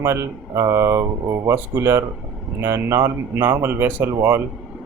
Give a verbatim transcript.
normal uh, vascular uh, normal vessel wall